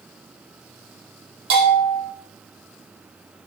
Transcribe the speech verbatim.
(no speech)